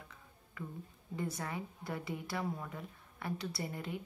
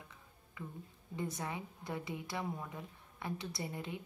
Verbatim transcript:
to design the data model and to generate